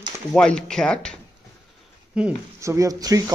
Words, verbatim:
wildcat. Hmm. So we have three